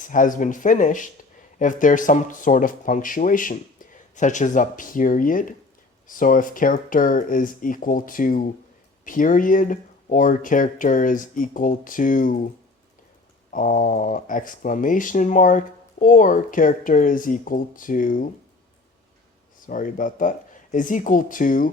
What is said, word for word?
has been finished if there's some sort of punctuation, such as a period. So if character is equal to period, or character is equal to uh, exclamation mark, or character is equal to, sorry about that, is equal to